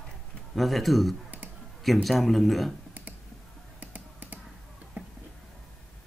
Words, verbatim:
Chúng ta sẽ thử kiểm tra một lần nữa.